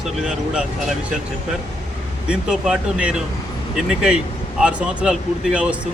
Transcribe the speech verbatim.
సభ్యులు గారు కూడా చాలా విషయాలు చెప్పారు. దీంతో పాటు నేను ఎన్నికై ఆరు సంవత్సరాలు పూర్తిగా వస్తుంది.